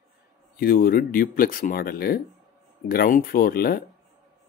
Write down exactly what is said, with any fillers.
இது ஒரு duplex model. Ground ஃப்ளோரில்